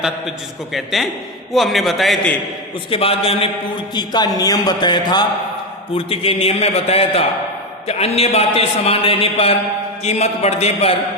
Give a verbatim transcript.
तत्व जिसको कहते हैं वो हमने बताए थे। उसके बाद में हमने पूर्ति का नियम बताया था। पूर्ति के नियम में बताया था कि अन्य बातें समान रहने पर, कीमत बढ़ने पर